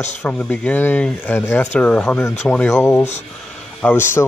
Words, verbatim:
From the beginning, and after one hundred twenty holes, I was still